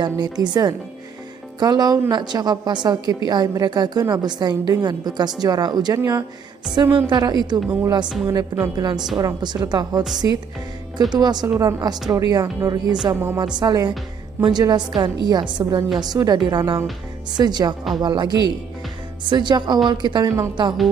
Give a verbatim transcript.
netizen. Kalau nak cakap pasal K P I, mereka kena bersaing dengan bekas juara, ujarnya. Sementara itu, mengulas mengenai penampilan seorang peserta hot seat, Ketua Saluran Astroria Nurhiza Muhammad Saleh menjelaskan ia sebenarnya sudah diranang sejak awal lagi. Sejak awal kita memang tahu